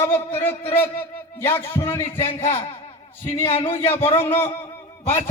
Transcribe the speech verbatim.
तरक तरक याक सुनानी चेंखा सिनी आनु या बरंग नो